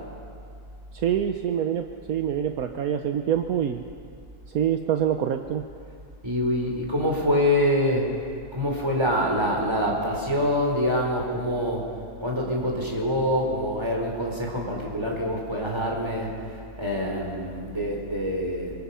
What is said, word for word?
Sí, sí, me vine, sí, me vine para acá ya hace un tiempo y sí, estás en lo correcto. ¿Y, y cómo fue, cómo fue la, la, la adaptación, digamos? ¿Cómo, ¿Cuánto tiempo te llevó? ¿Hay algún consejo en particular que vos puedas darme eh, de, de,